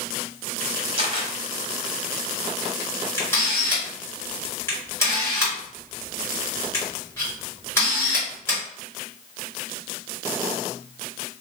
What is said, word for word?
(no speech)